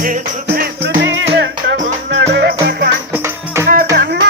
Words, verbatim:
యేసుక్రీస్తు నీ ఎంత ఉన్నాడు